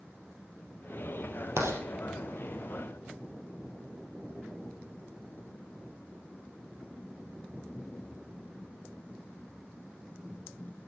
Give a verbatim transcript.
(no speech)